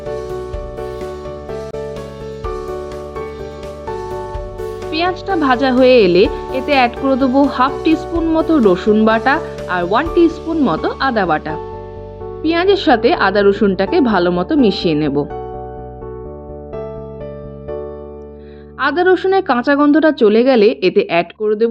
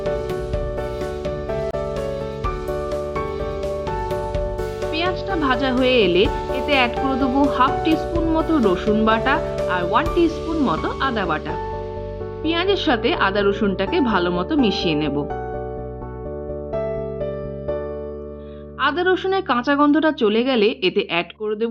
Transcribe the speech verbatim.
পেঁয়াজটা ভাজা হয়ে এলে এতে অ্যাড করে দেবো হাফ টিস্পুন মতো রসুন বাটা আর ওয়ান টিস্পুন মতো আদা বাটা। পেঁয়াজের সাথে আদা রসুনটাকে ভালো মতো মিশিয়ে নেব। আদা রসুনের কাঁচা গন্ধটা চলে গেলে এতে অ্যাড করে দেব